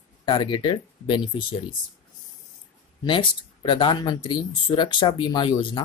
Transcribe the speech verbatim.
targeted beneficiaries. Next, Pradhan Mantri Suraksha Bima Yojana